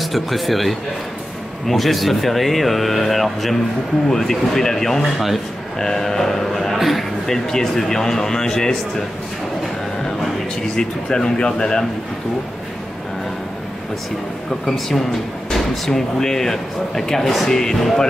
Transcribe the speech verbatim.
geste préféré? Mon geste cuisine. préféré, euh, alors j'aime beaucoup découper la viande. Ouais. Euh, voilà, une belle pièce de viande en un geste. Euh, utiliser toute la longueur de la lame du couteau. Euh, aussi, comme, comme, si on, comme si on voulait la caresser et non pas